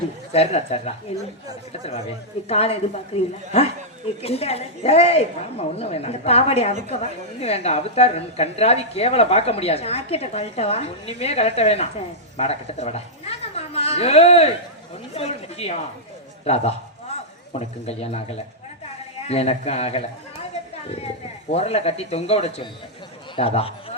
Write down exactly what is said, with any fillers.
சரிடா சரிடா என்ன காலை எதுவும் பாக்குறீங்களா? ஒண்ணு வேண்டாம், பாவாடை அவுக்கவா? ஒண்ணு வேண்டாம், அவுத்தா கன்றாவி கேவல பார்க்க முடியாது. ஜாக்கெட்டை கழட்டவா? ஒண்ணுமே கழட்ட வேணாம். வாடா கிட்டத்த வாடா. ஏய் ஒன்னும் முக்கியம் ராதா, உனக்கும் கல்யாணம் ஆகல எனக்கும் ஆகல, பொருளை கட்டி தொங்க விட சொல்லு ராதா.